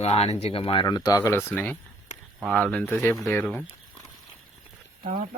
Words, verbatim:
ఆ నుంచి ఇంకా మా రెండు తోకలు వస్తున్నాయి, వాళ్ళు ఎంతసేపు లేరు.